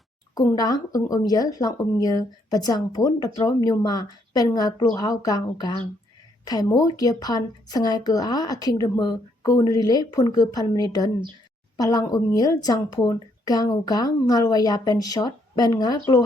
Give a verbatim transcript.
cùng đó ưng ôm nhớ lòng ôm nhớ và rằng vốn đập rối nhiều mà bên ngà klu hao càng càng khai mô chia pan sang ai cơ á a king đâm mơ cô nrile phun cơ pan mê đơn balang ôm nhớ rằng phôn càng càng ngal waya pen shot bên ngà klu